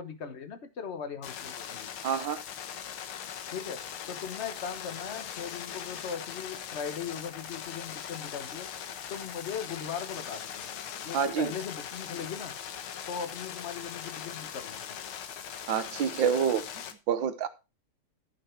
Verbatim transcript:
निकल रही है ना पिक्चर वो वाली हाउस। हाँ हाँ ठीक है, तो तुम ना एक काम करना है, छः दिन को तो ऐसे भी फ्राइडे ही होगा क्योंकि इसी दिन पिक्चर निकलती है, तुम मुझे बुधवार को बता दो। हाँ जी, पहले से बुकिंग चलेगी ना तो अपनी तुम्हारी जमीन की टिकट बुक कर लो। हाँ ठीक है, वो बहुत